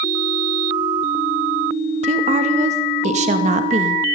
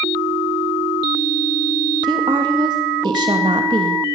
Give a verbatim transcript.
Dear Artemis, it shall not be.